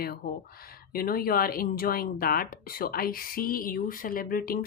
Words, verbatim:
हो, you know you are enjoying that. So I see you celebrating